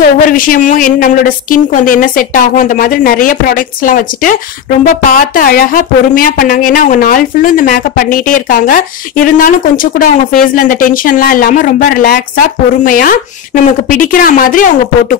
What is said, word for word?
ஒவ்வொரு விஷயமும் நம்மளோட ஸ்கின்க்கு வந்து என்ன செட் ஆகும் அந்த மாதிரி நிறைய ப்ராடக்ட்ஸ் எல்லாம் வச்சுட்டு ரொம்ப பார்த்து அழகா பொறுமையா பண்ணாங்க. ஏன்னா அவங்க நாள் ஃபுல்லும் இந்த மேக்கப் பண்ணிட்டே இருக்காங்க. இருந்தாலும் கொஞ்சம் கூட அவங்க ஃபேஸ்ல அந்த டென்ஷன் எல்லாம் இல்லாம ரொம்ப ரிலாக்ஸா பொறுமையா நமக்கு பிடிக்கிற மாதிரி அவங்க போட்டு